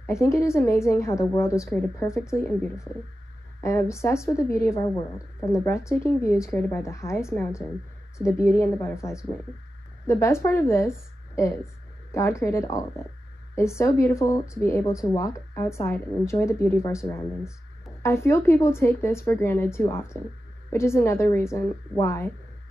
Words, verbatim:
I think it is amazing how the world was created perfectly and beautifully. I am obsessed with the beauty of our world, from the breathtaking views created by the highest mountain to the beauty in the butterfly's wing. The best part of this is God created all of it. It is so beautiful to be able to walk outside and enjoy the beauty of our surroundings. I feel people take this for granted too often, which is another reason why